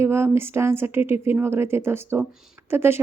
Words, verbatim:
किंवा मिस्टरांसाठी टिफिन वगैरे देत असतो. तर तशा